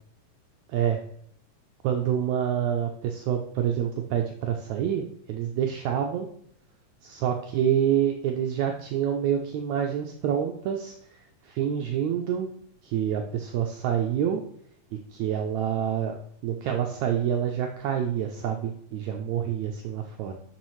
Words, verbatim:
É, quando uma pessoa, por exemplo, pede para sair, eles deixavam, só que eles já tinham meio que imagens prontas, fingindo que a pessoa saiu e que ela, no que ela saía, ela já caía, sabe? E já morria assim lá fora.